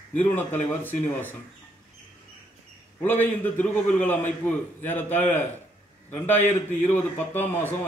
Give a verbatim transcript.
நிறுவன தலைவர் சீனிவாசன். உலக இந்து திருக்கோவில்கள் அமைப்பு ஏறத்தாழ ரெண்டாயிரத்தி இருபது பத்தாம் மாதம்